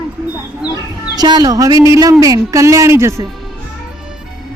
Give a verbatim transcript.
ચાલો હવે નીલમબેન કલ્યાણી જશે.